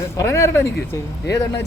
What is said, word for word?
പറയാനായിട്ടോ എനിക്ക് ഏതെണ്ണ